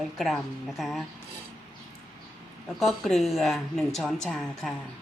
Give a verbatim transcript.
ร้อยกรัมนะคะแล้วก็เกลือหนึ่งช้อนชาค่ะ